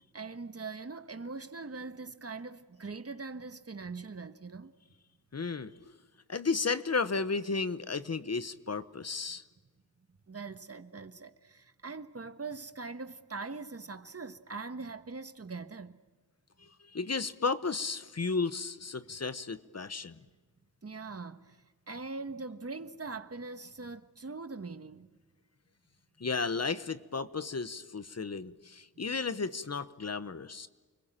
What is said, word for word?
And uh, you know, emotional wealth is kind of greater than this financial wealth, you know. Hmm. At the center of everything, I think, is purpose. Well said, well said. And purpose kind of ties the success and the happiness together. Because purpose fuels success with passion. Yeah, and uh, brings the happiness uh, through the meaning. Yeah, life with purpose is fulfilling, even if it's not glamorous.